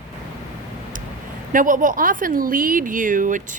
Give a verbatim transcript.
Now, what will often lead you